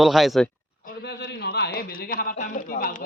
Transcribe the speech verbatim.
খাইছে